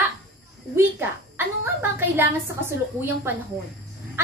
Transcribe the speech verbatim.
Wika, ano nga ba ang kailangan sa kasalukuyang panahon?